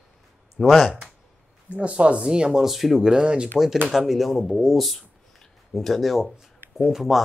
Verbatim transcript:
Não é? Não é sozinha, mano, os filhos grandes, põe trinta milhões no bolso, entendeu? Compra uma